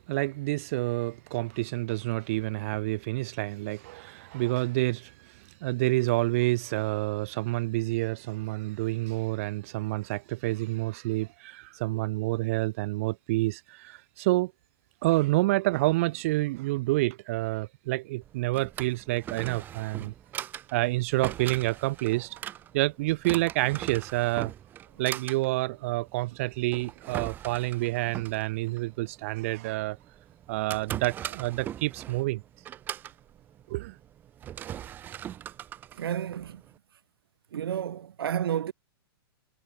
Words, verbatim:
like this uh, competition does not even have a finish line, like because there uh, there is always uh, someone busier, someone doing more, and someone sacrificing more sleep, someone more health and more peace. So uh, no matter how much you, you do it, uh, like it never feels like enough. And uh, instead of feeling accomplished, you, you feel like anxious, uh, like you are uh, constantly uh, falling behind an invisible standard uh, uh, that uh, that keeps moving. And you know, I have noticed